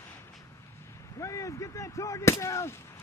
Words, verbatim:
Reyes, get that target down!